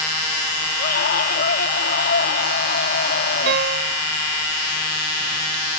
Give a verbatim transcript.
(no speech)